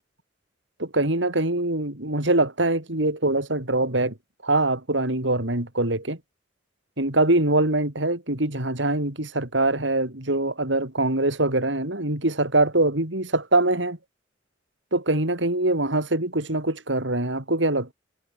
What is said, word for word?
तो कहीं न कहीं मुझे लगता है कि ये थोड़ा-सा ड्रॉबैक था पुरानी गवर्नमेंट को लेके। इनका भी इन्वॉल्वमेंट है क्योंकि जहाँ-जहाँ इनकी सरकार है, जो अदर कांग्रेस वगैरह है ना, इनकी सरकार तो अभी भी सत्ता में है। तो कहीं न कहीं ये वहाँ से भी कुछ न कुछ कर रहे हैं। आपको क्या लग